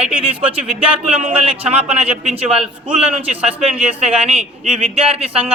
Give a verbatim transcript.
IT తీసుకొచ్చి విద్యార్థుల ముంగల్నే క్షమాపణ చెప్పించి వాళ్ళ స్కూళ్ళ నుంచి సస్పెండ్ చేస్తే గానీ ఈ విద్యార్థి సంఘ